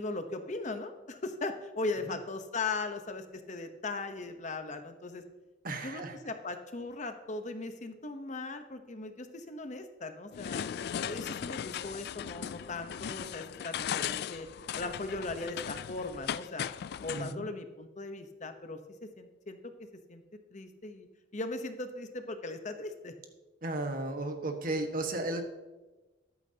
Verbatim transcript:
lo que opino, ¿no? O sea, oye, le faltó sal, o sabes que este detalle, bla, bla, ¿no? Entonces, yo veo que se apachurra todo y me siento mal porque me yo estoy siendo honesta, ¿no? O sea, oye, sí sí me gustó esto, no no tanto, o sea, esto está diferente, a lo mejor yo lo haría de esta forma, ¿no? O sea, o dándole mi punto de vista, pero sí se sien siento que se siente triste y y yo me siento triste porque él está triste. Ah, o okey, o sea, él